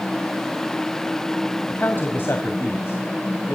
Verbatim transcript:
Accounts of the separate beats.